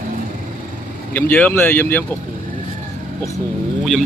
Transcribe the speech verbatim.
เยิ้มๆเลยเยิ้มๆโอ้โหโอ้โหเยิ้ม